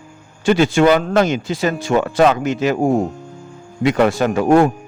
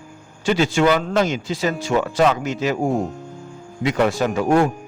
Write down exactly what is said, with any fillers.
จุดที่ชวนนั่งยินที่เส้นชัวจากมีเตอูมิกัลสันโรอู